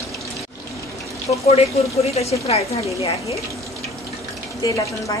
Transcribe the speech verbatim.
पकोडे कुरकुरीत असे फ्राय झालेले आहेत तेलातून बाहेर